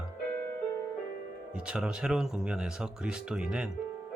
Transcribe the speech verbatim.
이처럼 새로운 국면에서 그리스도인은